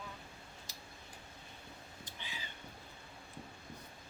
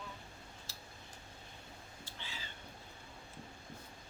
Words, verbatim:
(no speech)